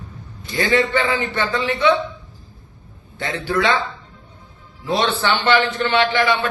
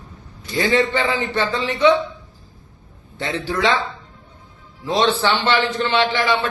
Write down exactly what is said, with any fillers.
ఏం నేర్పారా నీ పెద్దలు నీకు? దరిద్రుడా, నోరు సంభాళించుకుని మాట్లాడా.